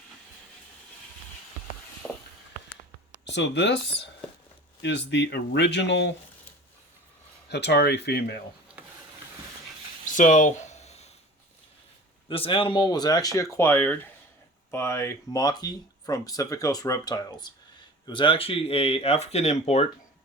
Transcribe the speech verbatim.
So this is the original Hatari female. So this animal was actually acquired by Maki from Pacific Coast Reptiles. It was actually a African import